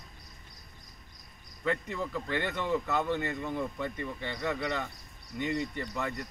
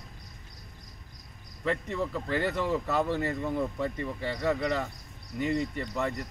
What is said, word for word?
ప్రతి ఒక్క ప్రదేశంలో కాబోయే నియోజకవర్గంలో ప్రతి ఒక్క ఎకరా కూడా నీరు ఇచ్చే బాధ్యత